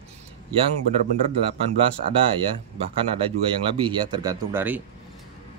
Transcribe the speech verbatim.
Yang benar-benar delapan belas ada ya, bahkan ada juga yang lebih ya, tergantung dari